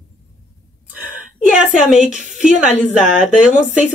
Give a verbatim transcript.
E essa é a make finalizada. Eu não sei se